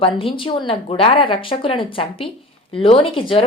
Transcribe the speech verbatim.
బంధించి ఉన్న గుడార రక్షకులను చంపి లోనికి జొర